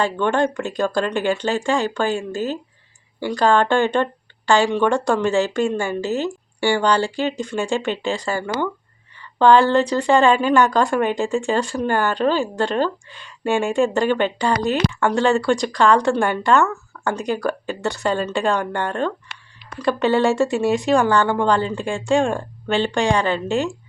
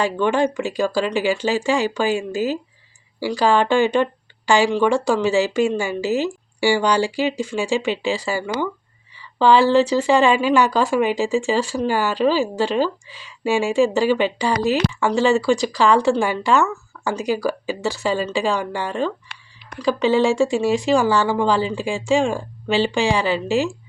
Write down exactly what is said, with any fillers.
అది కూడా ఇప్పటికి ఒక రెండు గంటలు అయితే అయిపోయింది. ఇంకా ఆటో ఇటో టైం కూడా తొమ్మిది అయిపోయిందండి. నేను వాళ్ళకి టిఫిన్ అయితే పెట్టేశాను. వాళ్ళు చూసారా అండి నా కోసం వెయిట్ అయితే చేస్తున్నారు ఇద్దరు. నేనైతే ఇద్దరికి పెట్టాలి, అందులో అది కొంచెం కాలుతుందంట, అందుకే ఇద్దరు సైలెంట్గా ఉన్నారు. ఇంకా పిల్లలైతే తినేసి వాళ్ళ నాన్నమ్మ వాళ్ళ ఇంటికి అయితే వెళ్ళిపోయారండి.